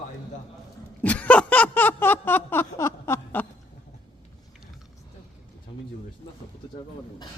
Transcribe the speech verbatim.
아닙니다. 장민지 오늘 신났어. 보트 짧아가지고.